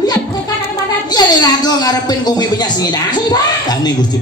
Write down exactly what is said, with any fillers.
Iya, mereka kan mana dia ngagong ngarepin bumi punya sida. Sida. Tani Gusti